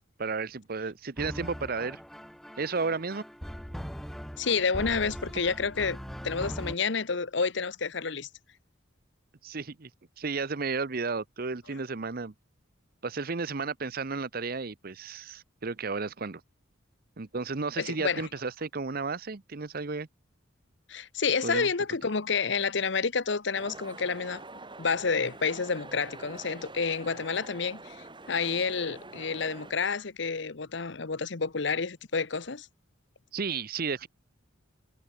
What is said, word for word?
para ver si puedes, si tienes tiempo para ver eso ahora mismo. Sí, de una vez, porque ya creo que tenemos hasta mañana, entonces hoy tenemos que dejarlo listo. Sí, sí, ya se me había olvidado. Todo el fin de semana, pasé el fin de semana pensando en la tarea y pues creo que ahora es cuando. Entonces no sé Pues si sí, ya te bueno, empezaste con una base, ¿tienes algo ya sí, que estaba podemos viendo que compartir? como que en Latinoamérica todos tenemos como que la misma base de países democráticos, no sé, en, tu- en Guatemala también hay el, eh, la democracia, que vota, votación popular y ese tipo de cosas. Sí, sí,